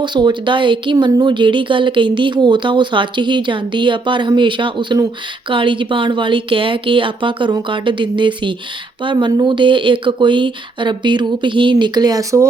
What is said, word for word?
ਉਹ ਸੋਚਦਾ ਹੈ ਕਿ ਮੰਨੂ ਜਿਹੜੀ ਗੱਲ ਕਹਿੰਦੀ ਹੋ ਤਾਂ ਉਹ ਸੱਚ ਹੀ ਜਾਂਦੀ ਆ, ਪਰ ਹਮੇਸ਼ਾ ਉਸਨੂੰ ਕਾਲੀ ਜ਼ਬਾਨ ਵਾਲੀ ਕਹਿ ਕੇ ਆਪਾਂ ਘਰੋਂ ਕੱਢ ਦਿੰਦੇ ਸੀ। ਪਰ ਮੰਨੂ ਦੇ ਇੱਕ ਕੋਈ ਰੱਬੀ ਰੂਪ ਹੀ ਨਿਕਲਿਆ। ਸੋ